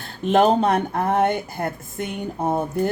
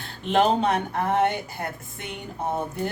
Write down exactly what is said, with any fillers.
Lo, mine eye hath seen all this.